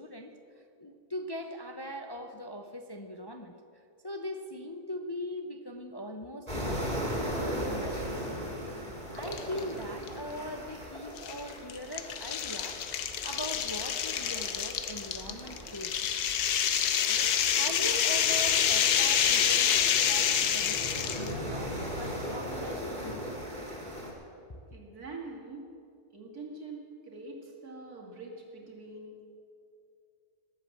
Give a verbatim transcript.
students to get aware of the office environment. So they seem to be becoming almost I feel that uh, they keep a clearer idea about what the real work environment is. Have you ever felt that internship was Exactly. Internship creates the bridge between